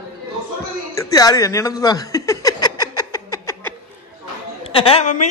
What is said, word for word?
ਤਿਆਰ ਹੀ ਨਹੀਂ ਇਹਨਾਂ ਤੋਂ ਤਾਂ ਹੈ ਮੰਮੀ।